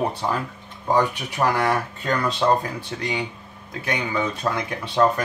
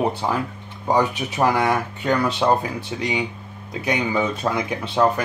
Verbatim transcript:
time, but I was just trying to clear myself into the the game mode, trying to get myself in.